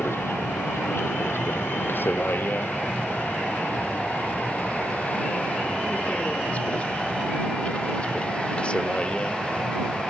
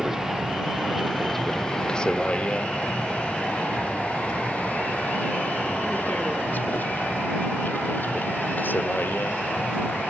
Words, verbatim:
Se vaya. Se vaya.